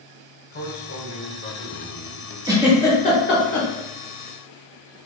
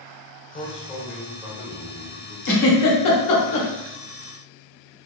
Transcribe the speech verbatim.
Thoughts for you, Doctor Bhuvi, would be